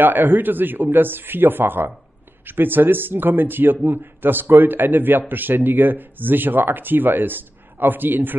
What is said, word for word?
Er erhöhte sich um das Vierfache. Spezialisten kommentierten, dass Gold eine wertbeständige, sichere Aktiva ist, auf die Inflation